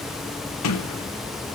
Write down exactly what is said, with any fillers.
(no speech)